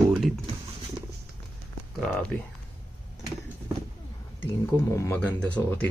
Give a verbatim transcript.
Solid. Grabe. Tingin ko mo maganda suotin.